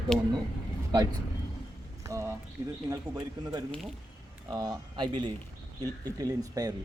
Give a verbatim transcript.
വന്നു കാഴ്ച ഇത് നിങ്ങൾക്ക് ഉപകരിക്കുന്നു കരുതുന്നു. I believe it will inspire you.